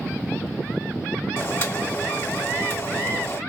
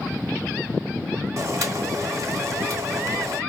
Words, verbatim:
(no speech)